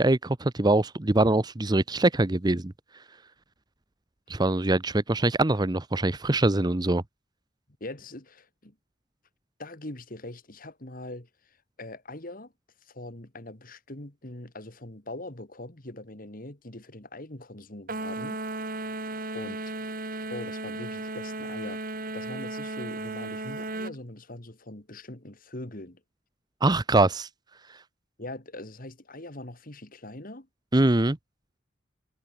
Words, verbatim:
eingekauft hat, die war auch so, die war dann auch so, die sind richtig lecker gewesen. Ich war so, ja, die schmeckt wahrscheinlich anders, weil die noch wahrscheinlich frischer sind und so. Ja, das ist, da gebe ich dir recht. Ich habe mal äh, Eier von einer bestimmten, also von einem Bauer bekommen, hier bei mir in der Nähe, die die für den Eigenkonsum haben. Und, oh, das waren wirklich die besten Eier. Das waren jetzt nicht so normale Hühnereier, sondern das waren so von bestimmten Vögeln. Ach, krass. Ja, also das heißt, die Eier waren noch viel, viel kleiner. Mhm.